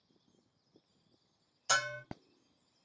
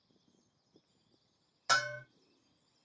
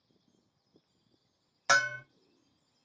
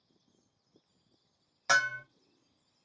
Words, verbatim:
(no speech)